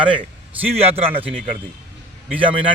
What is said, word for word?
અરે શિવયાત્રા નથી નીકળતી બીજા મહિના